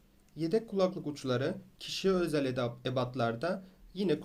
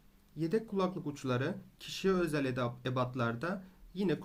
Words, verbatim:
Yedek kulaklık uçları kişiye özel ebatlarda yine